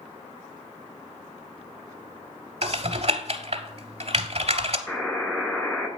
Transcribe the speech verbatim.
(no speech)